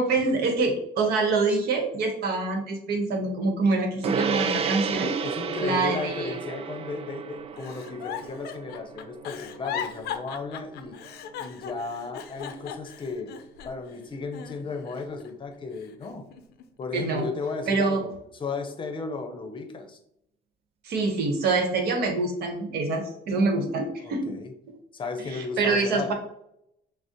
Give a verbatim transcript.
Pen- Es que, o sea, lo dije y estaba antes pensando como cómo era que se llamaba esa canción, Es la increíble la de... diferencia con, de, de- de- como lo que diferencia a las generaciones, porque claro, o sea, uno habla y, y ya hay cosas que para mí siguen siendo de moda y resulta que no. Por que ejemplo, yo no, te voy a decir pero algo, Soda Stereo lo, lo ubicas. sí, sí, Soda Stereo me gustan, esas, esas me gustan, Ok. ¿Sabes quién me gusta pero esas, pa- bastante?